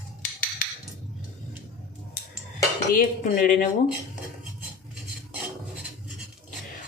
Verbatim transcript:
দিয়ে একটু নেড়ে নেব।